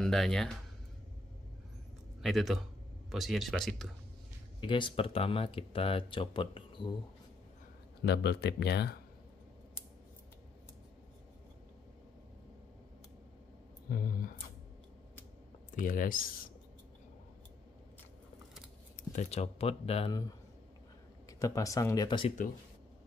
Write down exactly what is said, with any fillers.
tandanya. Nah itu tuh posisinya di sebelah situ. Oke guys, pertama kita copot dulu double tape-nya. Hmm. Itu ya guys. Kita copot dan kita pasang di atas itu.